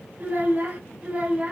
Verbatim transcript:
Mama, mama.